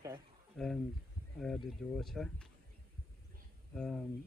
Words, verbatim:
Okay. And uh, the daughter. Um,